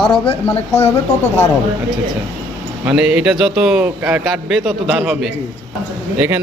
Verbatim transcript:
ধার হবে, মানে ক্ষয় হবে তত ধার হবে। আচ্ছা আচ্ছা, মানে এটা যত কাটবে তত ধার হবে এখানে।